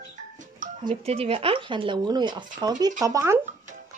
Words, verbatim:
هنبتدي بقى هنلونه يا اصحابي. طبعا